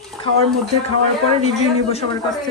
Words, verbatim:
খাওয়ার মধ্যে খাওয়ার পরে রিভিউ নিব সবার কাছ থেকে।